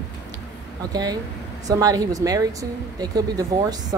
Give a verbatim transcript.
Okay? Somebody he was married to, they could be divorced.